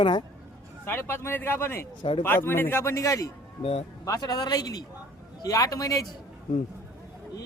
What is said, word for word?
साडेपाच महिन्यात गाभण आहे, पाच महिन्यात गाभण निघाली, बासष्ट हजारला गेली ही आठ महिन्याची.